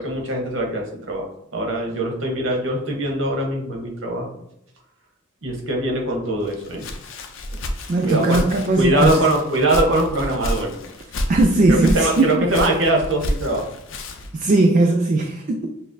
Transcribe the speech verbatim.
que mucha gente se va a quedar sin trabajo. Ahora yo lo estoy mirando, yo lo estoy viendo ahora mismo en mi trabajo. Y es que viene con todo eso, ¿eh? Cuidado con, cuidado, con los, cuidado con los programadores. Sí, creo, sí, que sí. Se, creo que se van a quedar todos sin trabajo. Sí, eso sí.